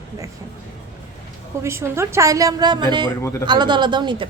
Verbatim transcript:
দেখেন খুবই সুন্দর, চাইলে আমরা মানে আলাদা আলাদাও নিতে